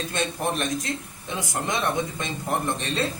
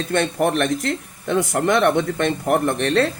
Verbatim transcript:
four लगी तेणु समय अवधि फर लगे